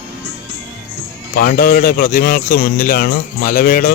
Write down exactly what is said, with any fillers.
പാണ്ഡവരുടെ പ്രതിമകൾക്ക് മുന്നിലാണ് മലവേട